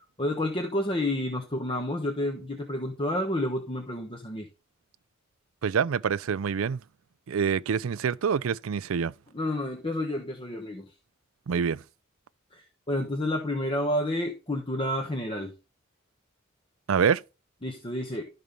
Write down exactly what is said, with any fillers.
o de cualquier cosa y nos turnamos. Yo te, yo te pregunto algo y luego tú me preguntas a mí. Pues ya, me parece muy bien. Eh, ¿quieres iniciar tú o quieres que inicie yo? No, no, no, empiezo yo, empiezo yo, amigo. Muy bien. Bueno, entonces la primera va de cultura general. A ver. Listo, dice,